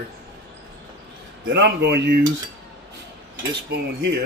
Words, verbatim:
Then I'm going to use this spoon here